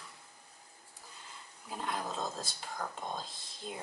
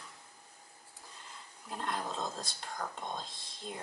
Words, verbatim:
I'm gonna add a little of this purple here.